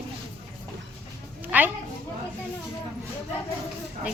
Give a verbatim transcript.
Ay.